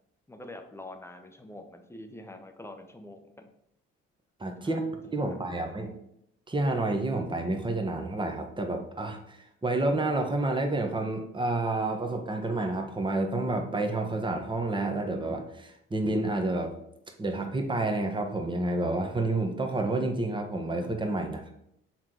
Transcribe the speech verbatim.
มันก็เลยแบบรอนานเป็นชั่วโมงมันที่ที่ฮานอยก็รอเป็นชั่วโมงเหมือนกันอ่ะที่ที่ผมไปอ่ะไม่ที่ฮานอยที่ผมไปไม่ค่อยจะนานเท่าไหร่ครับแต่แบบอ่ะไว้รอบหน้าเราค่อยมาแลกเปลี่ยนความอ่าประสบการณ์กันใหม่นะครับผมอาจจะต้องแบบไปทำความสะอาดห้องแล้วแล้วเดี๋ยวแบบว่าเย็นๆอาจจะแบบเดี๋ยวทักพี่ไปอะไรนะครับผมยังไงแบบว่าวันนี้ผมต้องขอโทษจริงๆครับผมไว้คุยกันใหม่นะ